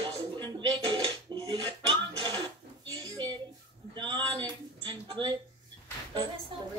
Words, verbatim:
convicted, convicted, daughter, and put